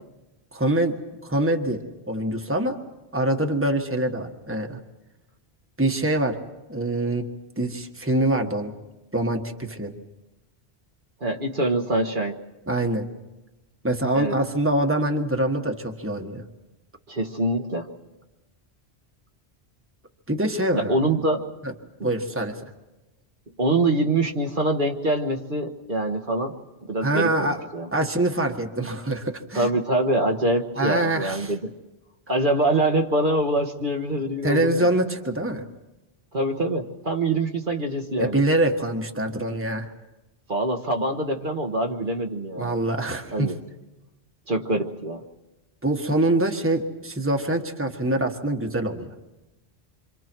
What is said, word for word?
komedi, komedi oyuncusu ama arada bir böyle şeyler de var. Ee, bir şey var. Hmm, dizi- filmi vardı onun. Romantik bir film. He, Eternal Sunshine. Aynen. Mesela on- Evet, aslında o adam hani dramı da çok iyi oynuyor. kesinlikle. Bir de şey Ya var. onun da Heh, buyur söyle sen. onun da yirmi üç Nisan'a denk gelmesi yani falan Ha, biraz garip olmuştu ya. a- şimdi fark ettim. Tabii tabii acayipti yani Ha, yani dedim. Acaba lanet bana mı bulaştı diye bir tedirgin oldum yani. televizyonda çıktı değil mi? Tabii tabii. Tam yirmi üç Nisan gecesi E, yani. bilerek koymuşlardır onu ya. Valla sabahında deprem oldu abi bilemedim yani. Vallahi. Hani çok garipti ya. Bu sonunda şey şizofren çıkan filmler aslında güzel oluyor.